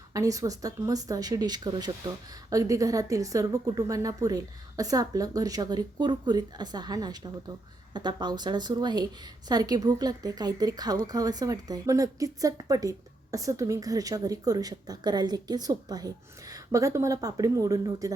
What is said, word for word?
आणि स्वस्तात मस्त अशी डिश करू शकतो. अगदी घरातील सर्व कुटुंबांना पुरेल असं आपलं घरच्या घरी कुरकुरीत असा हा नाश्ता होतो. आता पावसाळा सुरू आहे, सारखी भूक लागते, काहीतरी खावं खावं असं वाटतंय. मग नक्कीच चटपटीत असं तुम्ही घरच्या घरी करू शकता. करायला देखील सोपं आहे. बघा, तुम्हाला पापडी मोडून नव्हती